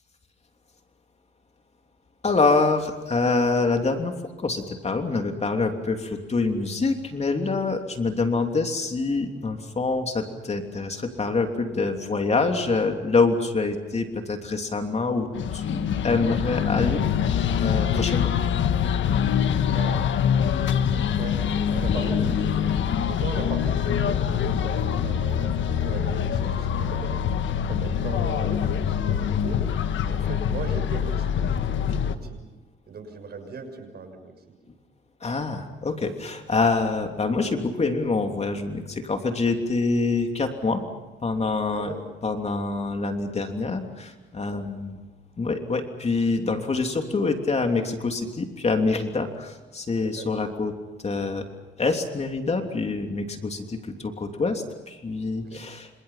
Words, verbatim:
Alors, euh, la dernière fois qu'on s'était parlé, on avait parlé un peu photo et musique, mais là, je me demandais si, dans le fond, ça t'intéresserait de parler un peu de voyage, euh, là où tu as été peut-être récemment, où tu aimerais aller euh, prochainement. Moi, j'ai vécu au Mexique. Et donc, j'aimerais bien que tu me parles du Mexique. Ah, ok. Euh, bah moi, j'ai beaucoup aimé mon voyage au Mexique. En fait, j'ai été quatre mois pendant, pendant l'année dernière. Euh, oui, oui. Puis, dans le fond, j'ai surtout été à Mexico City, puis à Mérida. C'est sur la côte euh, est, Mérida, puis Mexico City plutôt côte ouest. Puis, Ok.